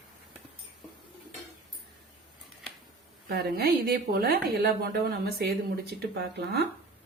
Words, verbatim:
பாருங்க, இதே போல எல்லா போண்டாவும் நம்ம செய்து முடிச்சிட்டு பார்க்கலாம்.